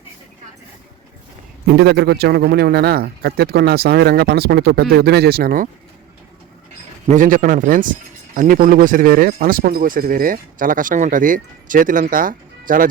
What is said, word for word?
ఇంటి దగ్గరకు వచ్చామని గమ్మునే ఉన్నానా, కత్తెత్తుకొని నా స్వామి రంగా పనసపండుతో పెద్ద యుద్ధమే చేసినాను. నిజం చెప్పినాను ఫ్రెండ్స్, అన్ని పండ్లు కోసేది వేరే, పనసపండు కోసేది వేరే, చాలా కష్టంగా ఉంటుంది. చేతులంతా చాలా